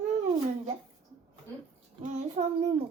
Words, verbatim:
음, 있는데? 응? 응, 선미 먹